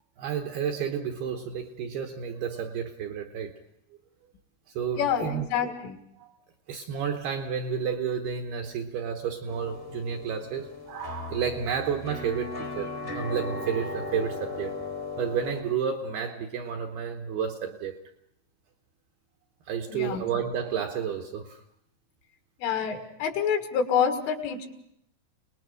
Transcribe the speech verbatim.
As, as I said before, so like teachers make the subject favorite, right? So Yeah, in exactly. a small time when we like we were in nursery class or small junior classes, like math was my favorite teacher, um, like my favorite favorite subject. But when I grew up, math became one of my worst subject. I used to Yeah. avoid the classes also. Yeah, I think it's because the teacher